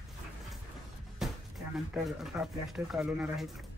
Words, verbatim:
त्यानंतर आता प्लॅस्टर कालवणार आहेत.